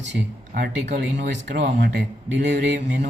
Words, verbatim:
છે. Article invoice કરવા માટે ડિલિવરી મેનુ